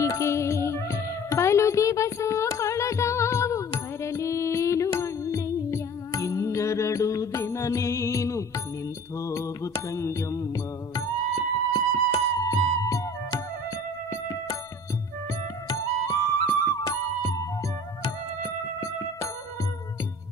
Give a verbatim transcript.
ಬಲು ದಿವಸ ಕಳೆದಾವು ಬರಲೇನು ಅಣ್ಣಯ್ಯ. ಇನ್ನೆರಡು ದಿನ ನೀನು ನಿಂತೋಗು ತಂಗಮ್ಮ.